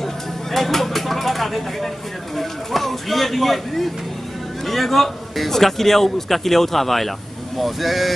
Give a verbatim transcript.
Est-ce qu'il est au travail là?